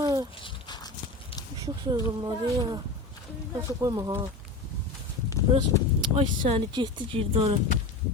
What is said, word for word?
아, 쑥쑥은 뭐야? 쑥쑥을 먹어. 그래서, 아이씨, 아니, 찌스트 찌르더라.